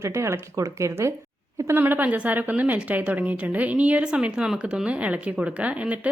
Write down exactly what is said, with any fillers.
ഇട്ടിട്ട് ഇളക്കി കൊടുക്കരുത്. ഇപ്പോൾ നമ്മുടെ പഞ്ചസാര ഒക്കെ ഒന്ന് മെൽറ്റായി തുടങ്ങിയിട്ടുണ്ട്. ഇനി ഈ ഒരു സമയത്ത് നമുക്കിതൊന്ന് ഇളക്കി കൊടുക്കുക. എന്നിട്ട്